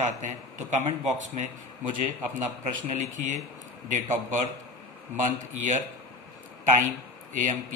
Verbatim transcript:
चाहते हैं तो कमेंट बॉक्स में मुझे अपना प्रश्न लिखिए, date of birth, month, year, time, A M P